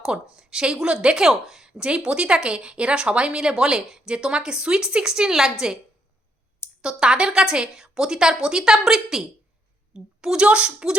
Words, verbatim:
লক্ষণ, সেইগুলো দেখেও যেই পতিতাকে এরা সবাই মিলে বলে যে তোমাকে সুইট সিক্সটিন লাগছে, তো তাদের কাছে পতিতার পতিতাবৃত্তি পুজো পুজো